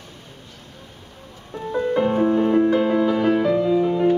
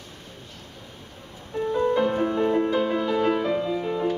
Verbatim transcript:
(no speech)